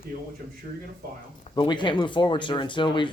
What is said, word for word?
appeal, which I'm sure you're gonna file. But we can't move forward, sir, until we